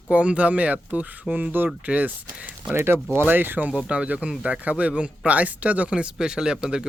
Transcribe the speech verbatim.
কম দামে এত সুন্দর ড্রেস মানে এটা বলাই সম্ভব না, আমি যখন দেখাবো এবং প্রাইসটা যখন স্পেশালি আপনাদেরকে